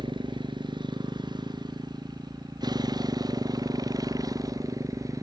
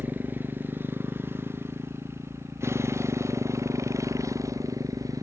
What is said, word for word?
(no speech)